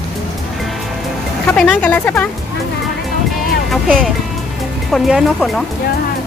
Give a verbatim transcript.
เข้าไปนั่งกันแล้วใช่ปะนั่งแล้วโอเคคนเยอะเนาะคนเนาะเยอะค่ะ